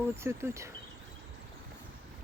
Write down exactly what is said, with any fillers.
цвітуть.